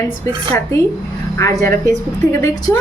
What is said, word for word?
Friends with সাথী। আর যারা Facebook থেকে দেখছো